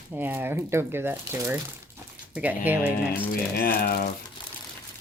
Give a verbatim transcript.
Yeah, don't give that to her. We got and Haley next. And we to have